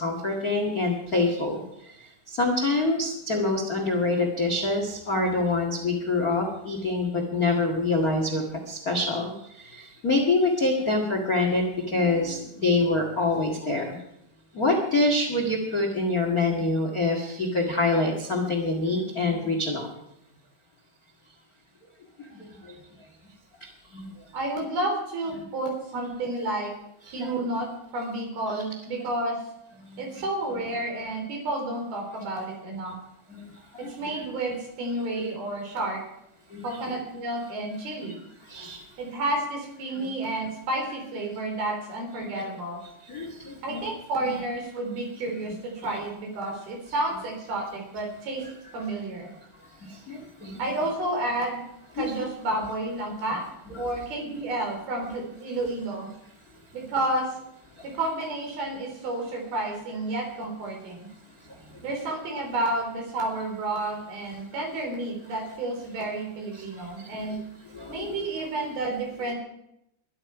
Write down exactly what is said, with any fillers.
comforting and playful. Sometimes the most underrated dishes are the ones we grew up eating but never realized were special. Maybe we take them for granted because they were always there. What dish would you put in your menu if you could highlight something unique and regional? I would love to put something like hinunot from Bicol because it's so rare and people don't talk about it enough. It's made with stingray or shark, coconut milk, and chili. It has this creamy and spicy flavor that's unforgettable. I think foreigners would be curious to try it because it sounds exotic but tastes familiar. I'd also add Kajos Baboy Langka or K B L from Iloilo because the combination is so surprising yet comforting. There's something about the sour broth and tender meat that feels very Filipino, and maybe even the different